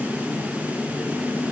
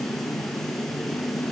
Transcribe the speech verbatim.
(no speech)